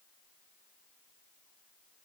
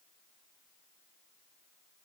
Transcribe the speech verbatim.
(no speech)